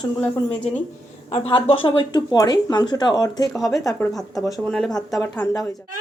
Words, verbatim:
বাসনগুলো এখন মেজে নিই। আর ভাত বসাবো একটু পরে, মাংসটা অর্ধেক হবে তারপরে ভাতটা বসাবো, নাহলে ভাতটা আবার ঠান্ডা হয়ে যাবে।